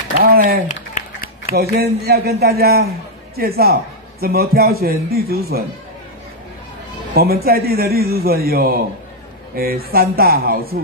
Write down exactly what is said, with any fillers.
然后呢，首先要跟大家介绍怎么挑选绿竹笋。我们在地的绿竹笋有，诶、三大好处。